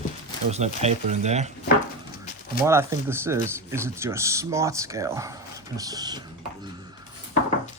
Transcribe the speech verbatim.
There was no paper in there. And what I think this is, is it's your smart scale. It's